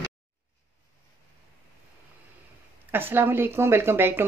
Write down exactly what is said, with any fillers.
अस्सलाम वालेकुम, welcome back to